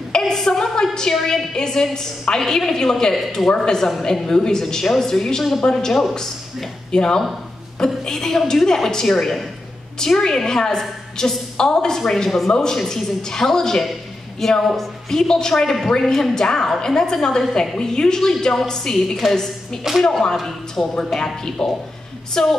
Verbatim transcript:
And someone like Tyrion isn't, I, even if you look at dwarfism in movies and shows, they're usually the butt of jokes, you know? But they, they don't do that with Tyrion. Tyrion has just all this range of emotions. He's intelligent. You know, people try to bring him down, and that's another thing. We usually don't see, because we don't want to be told we're bad people. So